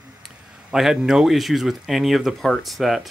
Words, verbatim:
I had no issues with any of the parts that